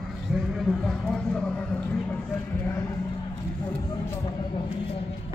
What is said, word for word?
Vendendo o pacote da batata frita, sete reais, e porção da batata frita.